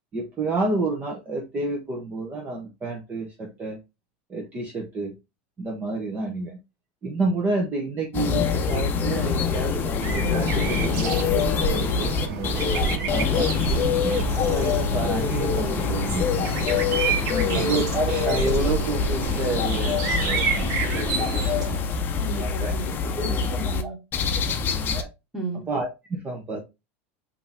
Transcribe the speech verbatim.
எப்பயாவது ஒரு நாள் அ தேவைப்படும்போது தான் நான் வந்து பேண்ட், சட்டை, அ டீ ஷர்ட் இந்த மாதிரி தான் அணிவேன். இன்னும் கூட இந்த இன்னைக்கு இந்த காலத்துல என்னைக்காவது நான் வந்து பேண்ட், ஷர்ட் போட்டுட்டு வெளிய போகும்போது, இந்த மாரி தான் ப அணிய பழகிட்டேன். நான் எவ்வளவுக்கு உங்ககிட்ட ஒரு விஷயத்த சொல்லுவாங்க. ரொம்ப நல்லா இருக்குன்னு சொன்னீங்க. ம். அப்ப அஜினி ஃபார்ம் பாத்